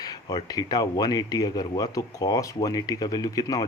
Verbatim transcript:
और theta one eighty अगर हुआ तो कॉस वन एटी का वैल्यू कितना हो